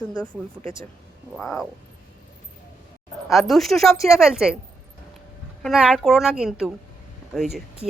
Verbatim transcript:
সুন্দর ফুল ফুটেছে, ওয়াও। আর দুষ্টু সব ছিঁড়ে ফেলছে, না আর করো না কিন্তু। ওই যে কি